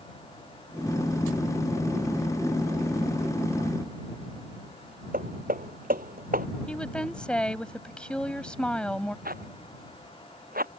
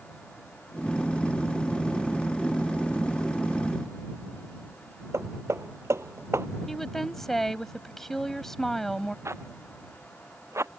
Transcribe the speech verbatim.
He would then say with a peculiar smile more